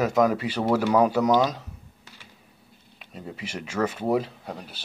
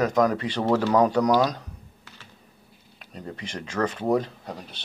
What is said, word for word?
I find a piece of wood to mount them on. Maybe a piece of driftwood. Haven't decided.